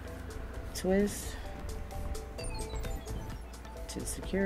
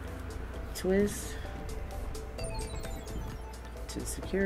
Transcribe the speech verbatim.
twist to secure.